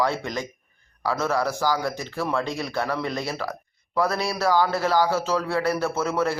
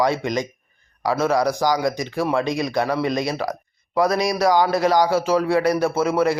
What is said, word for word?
வாய்ப்பில்லை. அனுர் அரசாங்கத்திற்கு மடியில் கனம் இல்லை என்றால் பதினைந்து ஆண்டுகளாக தோல்வியடைந்த பொறிமுறைகள்